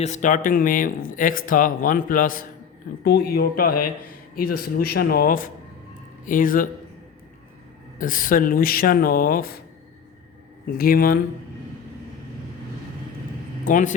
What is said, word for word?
starting में x था one plus two इयोटा है, is a solution of is solution of given कौन से